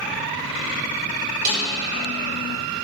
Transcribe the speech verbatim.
(no speech)